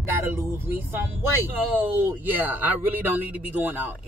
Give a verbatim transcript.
gotta lose me some weight. So yeah, I really don't need to be going out